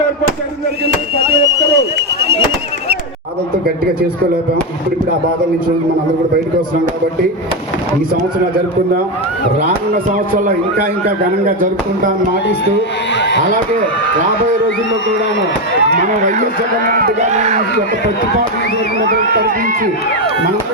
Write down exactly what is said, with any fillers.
బాధలతో గట్టిగా చేసుకోలేపాం. ఇప్పుడు ఇప్పుడు ఆ బాధల నుంచి మన అందరూ కూడా బయటకు వస్తున్నాం కాబట్టి ఈ సంవత్సరం జరుపుకుందాం. రానున్న సంవత్సరాల్లో ఇంకా ఇంకా ఘనంగా జరుపుకుంటాం మాటిస్తూ, అలాగే రాబోయే రోజుల్లో కూడాను మన వైఎస్ జగన్మోహన్ రెడ్డి గారిని ఒక ప్రతిపాదన తరపించి మనం